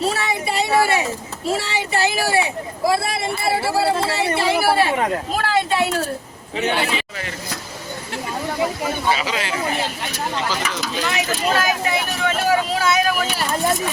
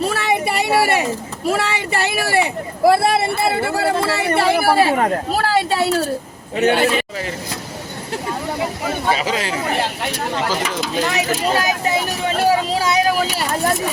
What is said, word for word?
மூணாயிரத்தி ஐநூறு மூணாயிரத்தி ஐநூறு ஒரு ரெண்டாயிரம் மூணாயிரத்தி ஐநூறு மூணாயிரத்தி ஐநூறு மூணாயிரத்தி ஐநூறு ஒண்ணு ஒரு மூணாயிரம் ஒண்ணு